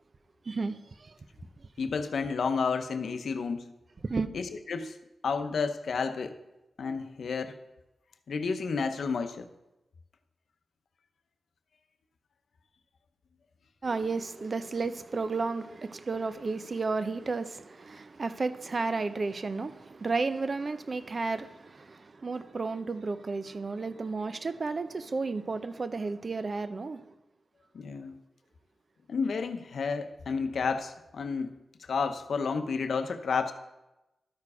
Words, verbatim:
Mhm. People spend long hours in A C rooms. A C drips out the scalp and hair, reducing natural moisture. Ah, yes, the less prolonged explore of A C or heaters affects hair hydration. No, dry environments make hair more prone to brokerage. You know, like the moisture balance is so important for the healthier hair. No. Yeah. And wearing hair, I mean caps on scarves for long period also traps